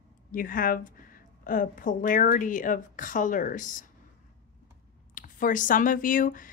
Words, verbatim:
You have a polarity of colors. For some of you,